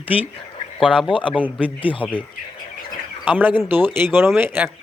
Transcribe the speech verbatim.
বৃদ্ধি করাবো এবং বৃদ্ধি হবে। আমরা কিন্তু এই গরমে এক